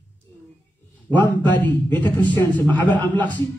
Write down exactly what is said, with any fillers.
وان بادي بيت كريستيان سي محبر املاكسي